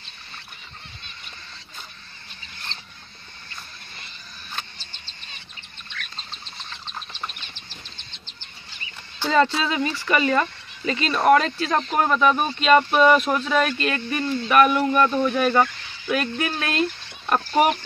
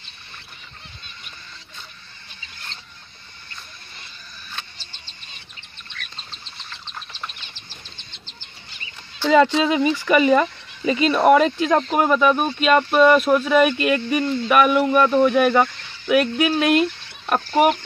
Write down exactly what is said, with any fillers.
चलिए अच्छे से मिक्स कर लिया। लेकिन और एक चीज़ आपको मैं बता दूं कि आप सोच रहे हैं कि एक दिन डाल लूँगा तो हो जाएगा, तो एक दिन नहीं, आपको